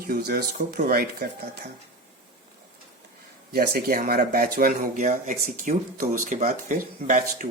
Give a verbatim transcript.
Users को provide करता था। जैसे कि हमारा बैच वन हो गया एग्जीक्यूट, तो उसके बाद फिर बैच टू